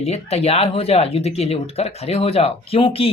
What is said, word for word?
लिए तैयार हो जा, युद्ध के लिए उठकर खड़े हो जाओ, क्योंकि